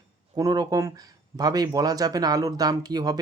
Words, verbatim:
কোনো রকমভাবেই বলা যাবে না আলুর দাম কী হবে।